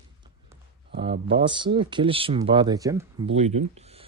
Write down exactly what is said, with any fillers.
Baası kelişim bad eкен bул үйдүн.